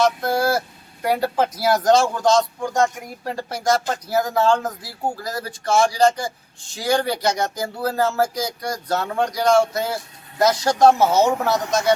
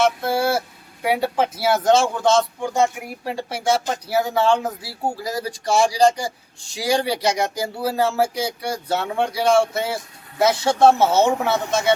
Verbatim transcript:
ਪਿੰਡ ਭੱਠੀਆਂ ਜ਼ਿਲ੍ਹਾ ਗੁਰਦਾਸਪੁਰ ਦਾ ਕਰੀਬ ਪਿੰਡ ਪੈਂਦਾ ਭੱਠੀਆਂ ਦੇ ਨਾਲ ਨਜ਼ਦੀਕ ਘੂਗਲੇ ਦੇ ਵਿਚਕਾਰ ਜਿਹੜਾ ਇੱਕ ਸ਼ੇਰ ਵੇਖਿਆ ਗਿਆ। ਤੇਂਦੂਏ ਨਾਮਕ ਇੱਕ ਜਾਨਵਰ ਜਿਹੜਾ ਉੱਥੇ ਦਹਿਸ਼ਤ ਦਾ ਮਾਹੌਲ ਬਣਾ ਦਿੱਤਾ ਗਿਆ।